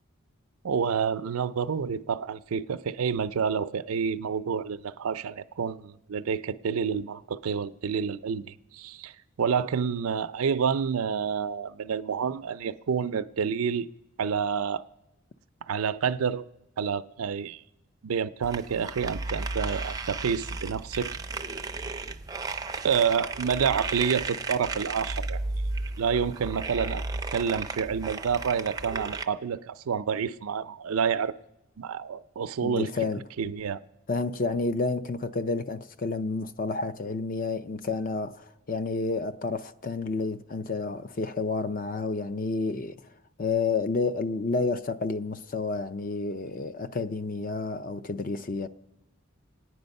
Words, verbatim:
ومن الضروري طبعا في في أي مجال أو في أي موضوع للنقاش أن يكون لديك الدليل المنطقي والدليل العلمي. ولكن أيضا من المهم أن يكون الدليل على على قدر على بإمكانك يا أخي أن أن- أن تقيس بنفسك آه، مدى عقلية الطرف الآخر. يعني لا يمكن مثلا أن تتكلم في علم الذرة إذا كان مقابلك أصلا ضعيف، ما لا يعرف ما- أصول الك- بالفعل. الكيمياء. فهمت، يعني لا يمكنك كذلك أن تتكلم بمصطلحات علمية إن كان يعني الطرف الثاني الذي أنت في حوار معه يعني آه، لا لا يرتقي لمستوى يعني أكاديمية أو تدريسية.